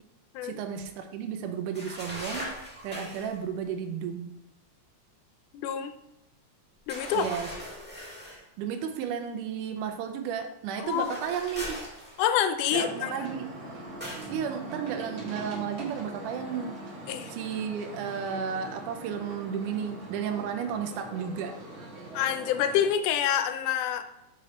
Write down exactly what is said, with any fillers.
hmm. si Tony Stark ini bisa berubah jadi sombong dan akhirnya berubah jadi Doom. Doom? Doom itu apa? Yeah. Doom itu villain di Marvel juga. Nah itu oh. bakal tayang nih. Oh nanti? Lagi. Iya ntar nggak lama lagi baru bakal tayang eh. si uh, apa film Doom ini dan yang meranin Tony Stark juga. Anjir berarti ini kayak anak